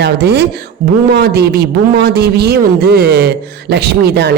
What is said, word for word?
அதாவது பூமாதேவி பூமாதேவியே வந்து லக்ஷ்மி தானே.